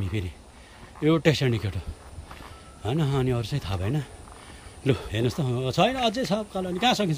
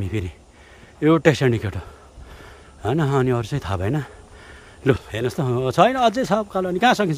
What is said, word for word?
फेरि एउटै सिन्डिकेट हो होइन अनि अरू चाहिँ थाहा भएन लु हेर्नुहोस् त छैन अझै छ उकालो अनि कहाँ सकिन्छ